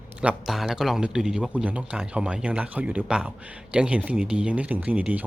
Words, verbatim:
หลับตาแล้วก็ลองนึกดูดีๆว่าคุณยังต้องการเขาไหมยังรักเขาอยู่หรือเปล่ายังเห็นสิ่งดีๆยังนึกถึงสิ่งดีๆ